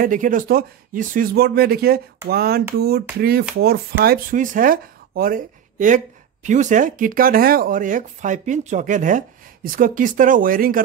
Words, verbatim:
देखिए दोस्तों, ये स्विच बोर्ड में देखिए one two three four five switch है और एक फ्यूज है, किट कार्ड है और एक फाइव पिन सॉकेट है। इसको किस तरह वायरिंग कर